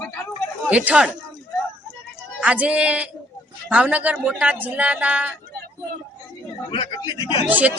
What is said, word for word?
હેઠળ આજે ભાવનગર બોટાદ જિલ્લાના ક્ષેત્ર